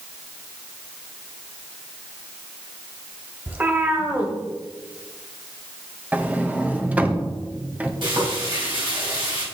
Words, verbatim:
(no speech)